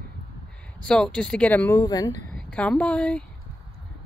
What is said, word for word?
So just to get them moving, come by.